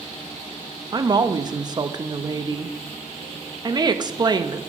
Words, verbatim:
I'm always insulting a lady. I may explain that